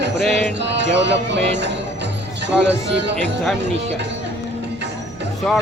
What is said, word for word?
Brain Development Scholarship Examination.